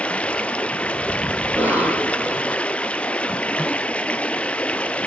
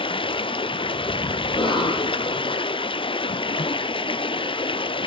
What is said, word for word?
(no speech)